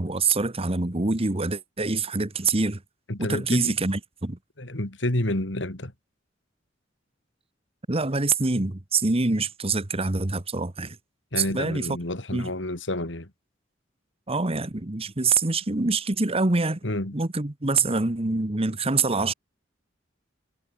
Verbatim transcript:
وأثرت على مجهودي وأدائي في حاجات كتير انت وتركيزي مبتدي كمان. مبتدي من امتى؟ لا، بقالي سنين سنين مش متذكر عددها بصراحة يعني. بس يعني ده بقالي فترة من واضح ان هو كتير. من زمن يعني. اه يعني مش بس مش مش كتير قوي يعني. امم. ممكن مثلا من خمسة لعشرة.